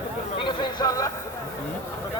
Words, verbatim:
ঠিক আছে ইনশাআল্লাহ।